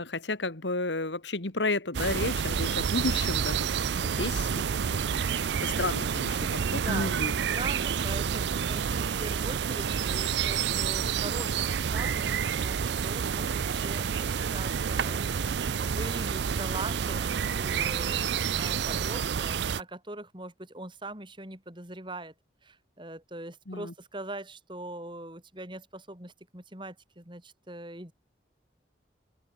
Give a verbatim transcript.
Хотя как бы вообще не про это, да, речь, а речь о будущем даже, о профессии. Это страшно вообще. Да, это Мгм. странно, поэтому нужно в первую очередь поискать, э, хороший наставник, да, который может тебе как-то выявить таланты и, а, потребности, о которых, может быть, он сам еще не подозревает. Э, то есть М. просто сказать, что у тебя нет способности к математике, значит, э,